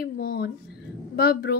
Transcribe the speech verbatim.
মন বা ব্রহ্ম